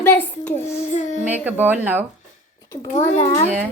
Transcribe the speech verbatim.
Basket. Make a ball now. Make a ball. Yeah.